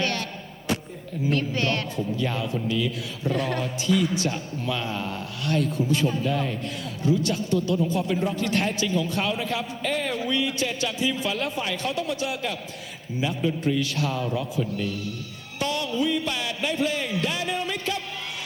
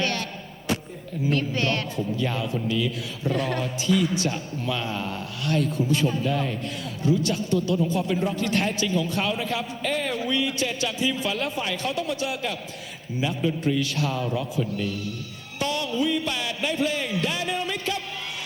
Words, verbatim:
หนุ่มร็อกผมยาวคนนี้รอที่จะมาให้คุณผู้ชมได้รู้จักตัวตนของความเป็นร็อกที่แท้จริงของเขานะครับเอ วี เจ็ด จากทีมฝันและฝ่ายเขาต้องมาเจอกับนักดนตรีชาวร็อกคนนี้ต้อง วี แปด ในเพลง Dynamite ครับ